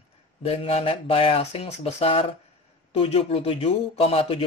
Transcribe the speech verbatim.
dengan net biasing sebesar tujuh puluh tujuh koma tujuh